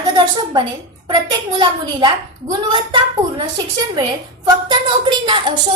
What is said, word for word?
मार्गदर्शक बनेल, प्रत्येक मुला मुलीला गुणवत्तापूर्ण शिक्षण मिळेल, फक्त नोकरी